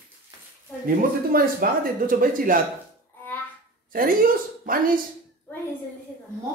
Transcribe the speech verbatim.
Limut itu manis banget itu, cobain Cilat. Serius, manis.